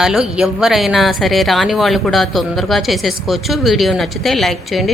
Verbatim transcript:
ఎవరైనా సరే రాని వాళ్ళు కూడా తొందరగా చేసేసుకోవచ్చు. వీడియో నచ్చితే లైక్ చేయండి.